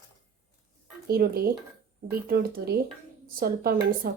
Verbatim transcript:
ಈರುಳ್ಳಿ, ಬೀಟ್ರೂಟ್ ತುರಿ, ಸ್ವಲ್ಪ ಮೆಣಸು